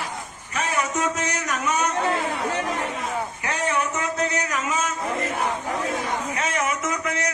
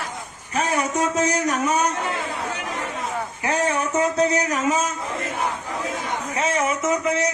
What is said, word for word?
Cái ổ tuôn bên yên nặng mong. Cái ổ tuôn bên yên nặng mong. Cái ổ tuôn bên yên